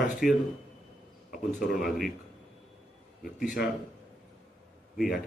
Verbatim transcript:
राष्ट्रीय आपण सर्व नागरिक व्यक्तिशः मी या